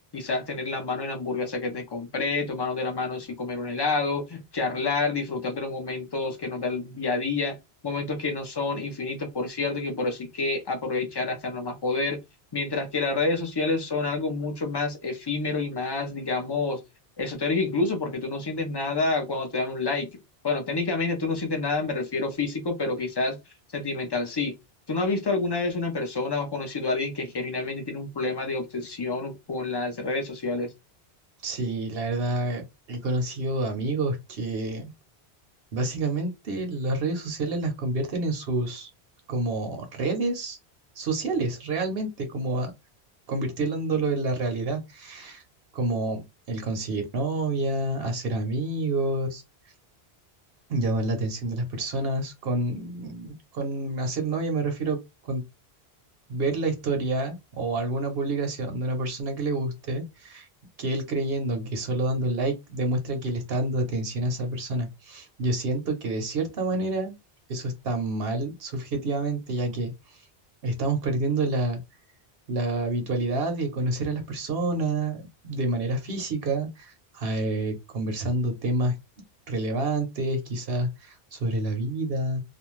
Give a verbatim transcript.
Quizás tener la mano en la hamburguesa que te compré, tomarnos de la mano y comer un helado, charlar, disfrutar de los momentos que nos da el día a día, momentos que no son infinitos, por cierto, y que por eso hay que aprovechar hasta no más poder, mientras que las redes sociales son algo mucho más efímero y más, digamos, esotérico incluso, porque tú no sientes nada cuando te dan un like. Bueno, técnicamente tú no sientes nada, me refiero físico, pero quizás sentimental sí. ¿Tú no has visto alguna vez una persona o conocido a alguien que genuinamente tiene un problema de obsesión con las redes sociales? Sí, la verdad, he conocido amigos que básicamente las redes sociales las convierten en sus como redes sociales, realmente, como a- convirtiéndolo en la realidad, como el conseguir novia, hacer amigos, llamar la atención de las personas. Con, con hacer novia me refiero con ver la historia o alguna publicación de una persona que le guste, que él creyendo que solo dando like demuestra que le está dando atención a esa persona. Yo siento que de cierta manera eso está mal subjetivamente, ya que estamos perdiendo la, la habitualidad de conocer a las personas de manera física, eh, conversando temas relevantes, quizás sobre la vida.